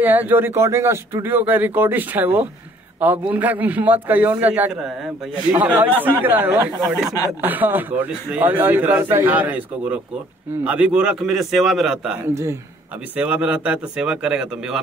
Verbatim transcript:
है जो recording studio का रिकॉर्डिस्ट है वो, अब उनका मत कहिए, उनका क्या कर रहा है भैया, सीख रहा है वो रिकॉर्डिस्ट नहीं, इसको गोरख को। अभी गोरख मेरे सेवा में रहता है जी, अभी सेवा में रहता है तो सेवा करेगा तो मेवा